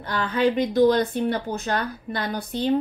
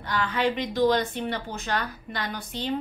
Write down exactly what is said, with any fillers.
Uh, hybrid dual SIM na po siya, nano SIM.